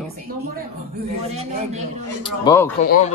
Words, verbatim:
No moreno. Moreno, negro. Bro, come on.